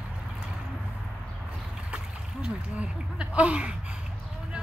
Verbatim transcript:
Oh my God. Oh.